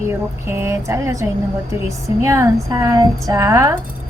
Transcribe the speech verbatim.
이렇게 잘려져 있는 것들이 있으면 살짝